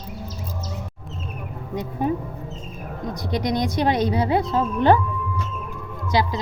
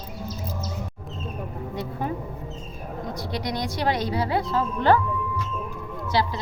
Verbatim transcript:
দেখুন লুচি কেটে নিয়েছি, এবার এইভাবে সবগুলো চারটে